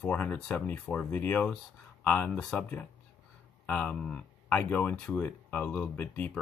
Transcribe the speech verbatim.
four hundred seventy-four videos on the subject. Um, I go into it a little bit deeper